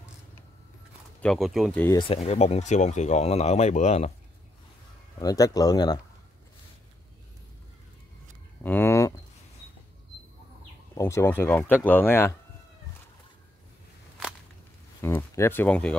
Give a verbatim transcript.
cho cô chú anh chị xem cái bông siêu bông Sài Gòn nó nở mấy bữa rồi nè, nó chất lượng rồi nè. Ừ. Bông siêu bông Sài Gòn chất lượng ấy nha. Ừ, ghép siêu bông Sài Gòn.